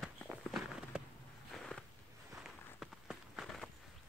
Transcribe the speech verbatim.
(no speech)